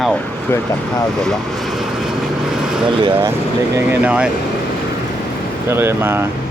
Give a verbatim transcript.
ข้าวช่วยจับข้าวเสร็จแล้วก็เหลือเล็กๆน้อยๆก็เลยมา